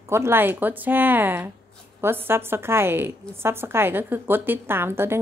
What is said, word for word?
กดไลค์กดแชร์กดซับสไครต์ซับสไครต์ก็คือกดติดตามตัว